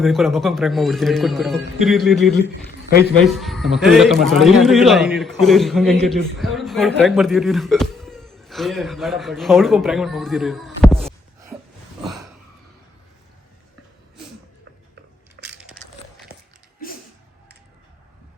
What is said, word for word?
ಕೂಡ ಮಕ್ಕಳು ಪ್ರ್ಯಾಂಕ್ ಮಾಡ್ಬಿಡ್ತೀನಿ ಕೊಟ್ಬಿಟ್ಟು ಇರ್ಲಿ ಇರ್ಲಿ ಇರ್ಲಿ ಇರ್ಲಿ ಗೈಸ್ ಗೈಸ್ ನಮ್ಮ ಮಕ್ಕಳು ಊಟ ಮಾಡ್ತಾಳೆ ಇರ್ಲಿ ಇರ್ಲಿ ಹಂಗೆ ಹಂಗೆ ಇರ್ಲಿ ಅವಳು ಪ್ರ್ಯಾಂಕ್ ಮಾಡ್ತೀವಿ ಅವಳಿಗೂ ಪ್ರ್ಯಾಂಕ್ ಮಾಡ್ಬಿಡ್ತೀರಿ